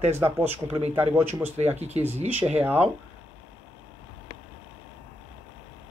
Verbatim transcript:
tese da posse complementar, igual eu te mostrei aqui, que existe, é real.